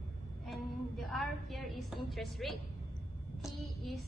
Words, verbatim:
And the R here is interest rate. T is